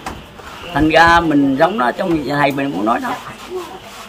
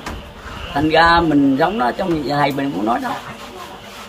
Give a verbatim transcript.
Thành ra mình sống đó trong thầy mình cũng nói đó,